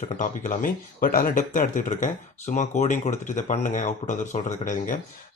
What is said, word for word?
இருக்கேன் டாபிக் எல்லாமே. பட் அதில் டெப்த்தாக எடுத்துகிட்டு இருக்கேன். சும்மா கோடிங் கொடுத்துட்டு இதை பண்ணுங்க அவுட்புட் வந்து சொல்கிறது கிடையாதுங்க.